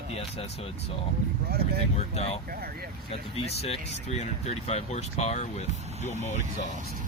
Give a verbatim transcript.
The S S hood, so everything worked out. Got the V six, three hundred thirty-five horsepower with dual mode exhaust.